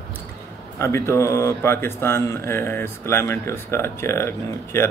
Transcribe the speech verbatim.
अभी तो पाकिस्तान इस क्लाइमेट उसका चेयर